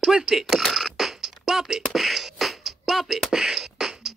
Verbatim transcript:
Twist it. Bop it. Bop it.